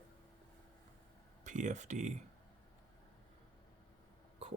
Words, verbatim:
P F D